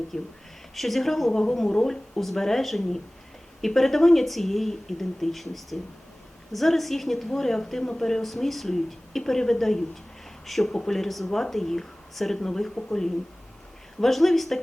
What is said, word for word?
що зіграло вагому роль у збереженні і передаванні цієї ідентичності. Зараз їхні твори активно переосмислюють і перевидають, щоб популяризувати їх серед нових поколінь. Важливість